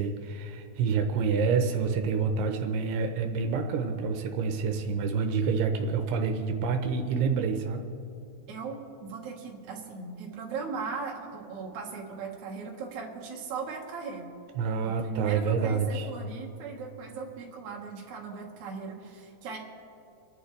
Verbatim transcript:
já conhece, você tem vontade também, é, é bem bacana para você conhecer assim. Mais uma dica já que eu falei aqui de parque e, e lembrei, sabe? Eu vou ter que, assim, reprogramar o, o passeio pro Beto Carreiro, porque eu quero curtir só o Beto Carreiro. Eu Ah, tá, é primeiro vou conhecer verdade. Floripa e depois eu fico lá dedicado no Beto Carreiro, que é